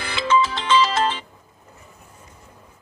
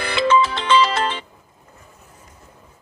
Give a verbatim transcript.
(no speech)